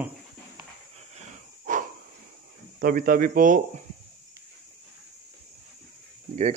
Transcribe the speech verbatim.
Tabi-tabi po.